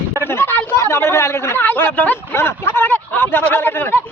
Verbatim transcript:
আপনি আমার